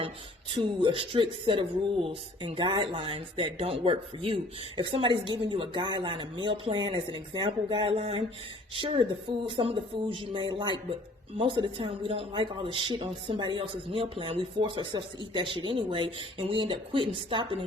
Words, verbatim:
to a strict set of rules and guidelines that don't work for you. If somebody's giving you a guideline, a meal plan as an example guideline, sure, the food, some of the foods you may like, but most of the time we don't like all the shit on somebody else's meal plan. We force ourselves to eat that shit anyway, and we end up quitting, stopping,